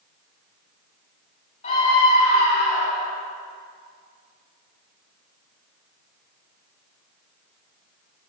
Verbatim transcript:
(no speech)